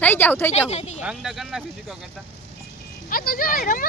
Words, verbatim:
થઈ જાવ થઈ જાવ ભાંગડા કરી નાખી શીખો કરતા આ તો જોઈ રમ